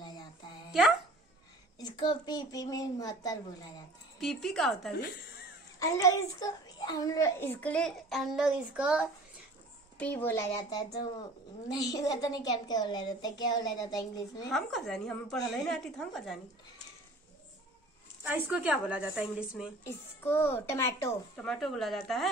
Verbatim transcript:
बोला जाता है। क्या? इसको पीपी में महत्तर बोला जाता है। पीपी का होता है? हम लोग इसको हम लोग इसको हम लोग इसको पी बोला जाता है, तो नहीं पता नहीं क्या क्या बोला जाता है, क्या बोला जाता है इंग्लिश में। हम का जानी, हमें पढ़ा नहीं आती, हम का जानी। इसको क्या बोला जाता है इंग्लिश में? इसको टमाटो टमाटो बोला जाता है।